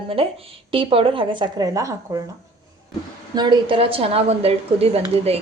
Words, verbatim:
ಆಮೇಲೆ tea powder ಹಾಗೆ ಸಕ್ಕರೆ ಎಲ್ಲ ಹಾಕೊಳ್ಳೋಣ. ನೋಡಿ ಈ ಥರ ಚೆನ್ನಾಗಿ ಒಂದೆರಡು ಕುದಿ ಬಂದಿದೆ.